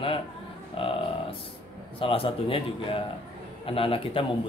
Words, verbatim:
Karena uh, salah satunya juga anak-anak kita membutuhkan